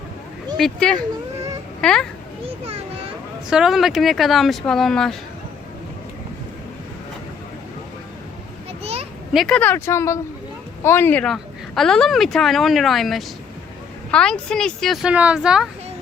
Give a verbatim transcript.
Bitti. He? Bir tane. Soralım bakayım ne kadarmış balonlar. Hadi. Ne kadar uçan balon? on lira. Alalım mı bir tane? on liraymış. Hangisini istiyorsun Ravza?